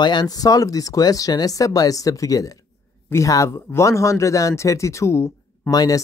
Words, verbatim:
and solve this question step by step together. We have one hundred thirty-two minus